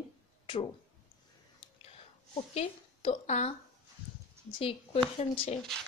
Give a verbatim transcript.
True. Okay, તો આ જે ઇક્વેશન છે